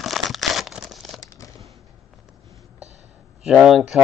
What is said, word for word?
John